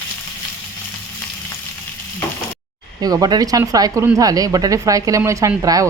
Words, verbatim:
हे बघा बटाटे छान फ्राय करून झाले. बटाटे फ्राय केल्यामुळे छान ड्राय